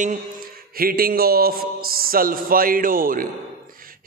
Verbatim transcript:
heating of sulfide ore.